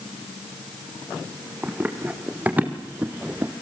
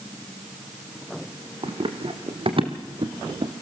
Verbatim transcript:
(no speech)